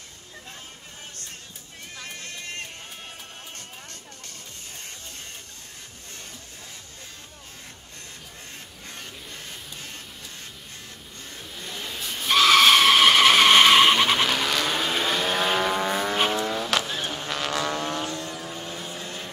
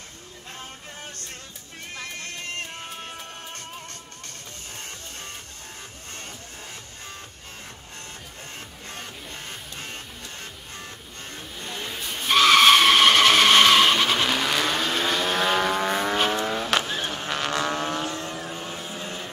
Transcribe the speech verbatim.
(no speech)